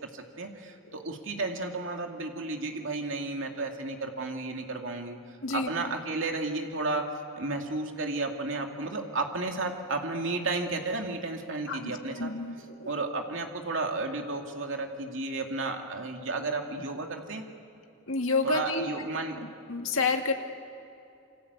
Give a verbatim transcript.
कर सकते हैं, तो उसकी टेंशन तो मत आप बिल्कुल लीजिए कि भाई नहीं मैं तो ऐसे नहीं कर पाऊँगी, ये नहीं कर पाऊँगी। जी। अपना अकेले रहिए, थोड़ा महसूस करिए अपने आप को मतलब अपने साथ अपना मी टाइम कहते हैं ना, मी टाइम स्पेंड हाँ कीजिए अपने जी। साथ और अपने आप को थोड़ा अ, डिटॉक्स वगैरह कीजिए अपना अ, या अगर आप योगा करते हैं? योगा थोड़ा नहीं यो मन मैं सैर कर